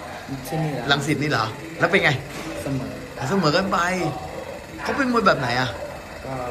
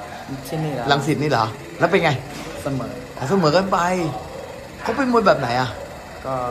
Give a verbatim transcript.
ที่นี่รังสิตนี่เหรอแล้วเป็นไงเสมอเสมอกันไปเขาเป็นมวยแบบไหนอ่ะก็